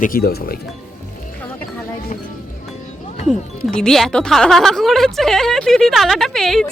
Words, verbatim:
দেখিয়ে দাও সবাইকে। আমাকে থালায় দিয়েছে দিদি, এত থালা থালা করেছে দিদি, থালাটা পেয়েছে।